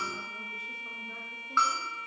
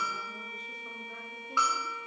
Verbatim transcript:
No dishes from the breakfast table?